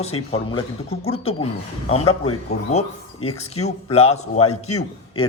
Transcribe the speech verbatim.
সেই ফর্মুলা কিন্তু খুব গুরুত্বপূর্ণ। আমরা প্রয়োগ করব x cube plus Y cube এর